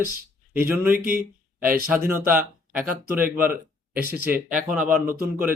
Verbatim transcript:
এই জন্যই কি স্বাধীনতা একাত্তরে একবার এসেছে, এখন আবার নতুন করে